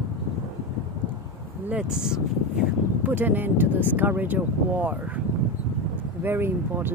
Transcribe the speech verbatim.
Let's put an end to the scourge of war. Very important.